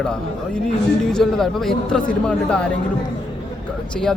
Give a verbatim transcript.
ഇനി ഇൻഡിവിജ്വലിൻ്റെ താല്പര്യം എത്ര സിനിമ കണ്ടിട്ട് ആരെങ്കിലും ചെയ്യാതെ